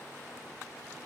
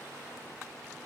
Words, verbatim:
(no speech)